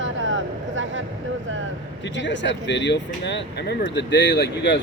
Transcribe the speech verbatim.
Because um, I had, there was a... Did you guys have video from that? I remember the day, like, you guys